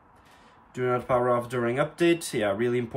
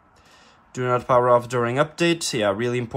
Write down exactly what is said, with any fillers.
Do not power off during update. Yeah, really important.